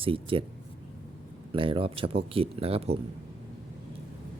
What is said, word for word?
สี่เจ็ดในรอบเฉพาะกิจนะครับผม